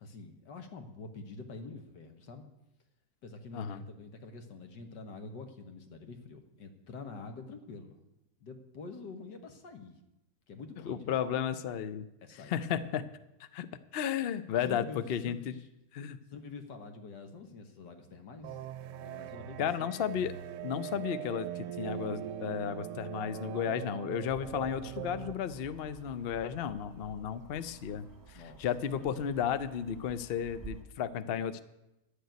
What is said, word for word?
Assim, eu acho uma boa pedida para ir no inverno, sabe? Apesar que no uhum. inverno também tem aquela questão, né, de entrar na água igual aqui, na minha cidade é bem frio. Entrar na água é tranquilo. Depois o ruim é para sair. Que é muito quente, o problema né? é sair. É sair. Verdade, porque a gente... Você não me ouviu falar de Goiás, não? Sim, essas águas termais? Cara, não sabia, não sabia que, ela, que tinha águas, é, águas termais no Goiás, não. Eu já ouvi falar em outros lugares do Brasil, mas no Goiás não, não, não, não conhecia. Já tive a oportunidade de, de conhecer, de frequentar em outros